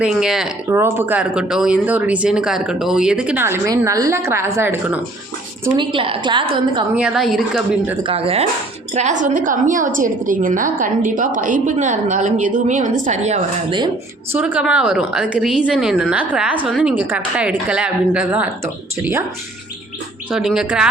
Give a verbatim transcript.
சரிங்க, ரோப்புக்காக இருக்கட்டும், எந்த ஒரு டிசைனுக்காக இருக்கட்டும், எதுக்குனாலுமே நல்லா கிராஸாக எடுக்கணும். துணி கிளா கிளாத் வந்து கம்மியாக தான் இருக்குது அப்படின்றதுக்காக கிராஸ் வந்து கம்மியாக வச்சு எடுத்துட்டிங்கன்னா கண்டிப்பாக பைப்புங்க இருந்தாலும் எதுவுமே வந்து சரியாக வராது, சுருக்கமாக வரும். அதுக்கு ரீசன் என்னென்னா கிராஸ் வந்து நீங்கள் கரெக்டாக எடுக்கலை அப்படின்றது தான் அர்த்தம். சரியா? ஸோ நீங்கள் கிராஸ்